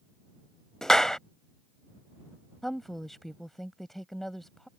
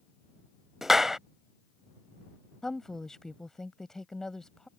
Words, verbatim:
Some foolish people think they take another's part.